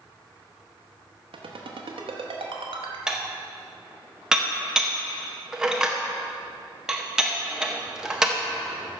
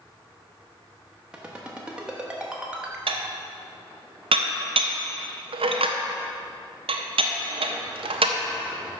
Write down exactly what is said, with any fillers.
(no speech)